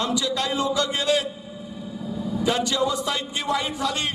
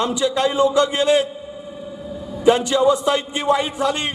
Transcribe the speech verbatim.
आमचे काही लोक गेलेत, त्यांची अवस्था इतकी वाईट झाली